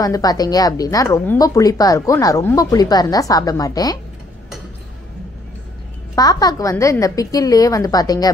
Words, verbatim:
வந்து பாத்தீங்க அப்படின்னா ரொம்ப புளிப்பா இருக்கும். நான் ரொம்ப புளிப்பா இருந்தா சாப்பிட மாட்டேன். பாப்பாக்கு வந்து இந்த பிக்கில்லையே வந்து பாத்தீங்க